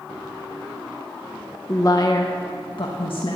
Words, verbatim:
Liar, Buckman Smith.